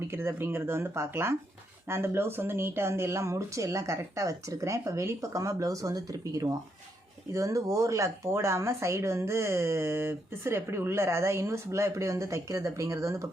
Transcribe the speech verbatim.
முடிக்கிறது அப்படிங்கிறது வந்து பார்க்கலாம். நான் அந்த ப்ளவுஸ் வந்து நீட்டாக வந்து எல்லாம் முடித்து எல்லாம் கரெக்டாக வச்சுருக்கிறேன். இப்போ வெளிப்பக்கமாக ப்ளவுஸ் வந்து திருப்பிக்கிடுவோம். இது வந்து ஓவர்லாக் போடாமல் சைடு வந்து பிசுறு எப்படி உள்ளார, அதாவது இன்விசிபிளாக எப்படி வந்து தைக்கிறது அப்படிங்கிறது வந்து இப்போ